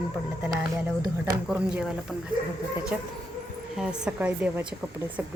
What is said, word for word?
पडलं, त्याला आल्या आल्या उद्घाटन करून जेवायला पण घातलं होतं त्याच्यात. ह्या सकाळी देवाचे कपडे सगळे